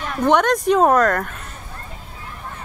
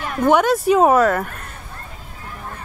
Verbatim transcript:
What is your